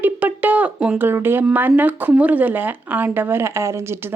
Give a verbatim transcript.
இப்படிப்பட்ட உங்களுடைய மன குமுறுதலை ஆண்டவர் அறிஞ்சிட்டு